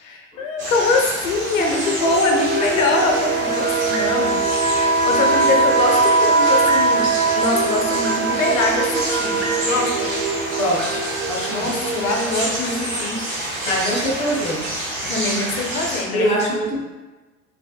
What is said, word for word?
Como assim? É muito bom, é muito melhor. Nossa, não. Outra comida que eu gosto muito, assim, nossa, eu gosto muito de verdade de assistir. Você gosta? Gosto. Acho Nossa, eu acho que eu gosto muito disso. Ah, eu não sei fazer. também não sei fazer, Eu mas acho muito